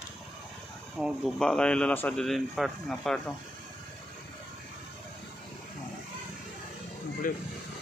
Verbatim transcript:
Oh, guba kayo lala sa din part nga part oh. Balik.